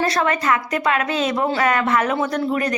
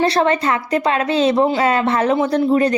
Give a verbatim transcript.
সবাই থাকতে পারবে এবং ভালো মতন ঘুরে